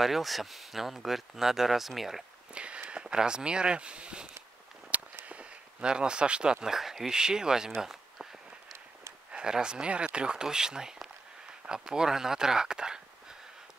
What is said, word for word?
договорился, и он говорит, надо размеры. Размеры, наверное, со штатных вещей возьмем. Размеры трехточной опоры на трактор.